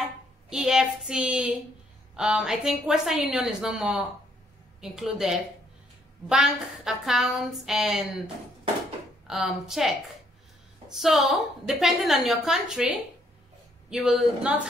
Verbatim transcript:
E F T. Um, I think Western Union is no more included. Bank accounts and um, check. So depending on your country, you will not